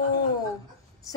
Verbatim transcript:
Oh.